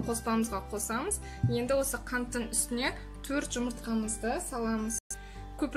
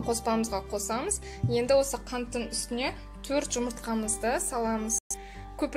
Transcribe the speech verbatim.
қоспамызға қосамыз. Енді осы қанттың үстіне төрт жұмыртқамызды саламыз.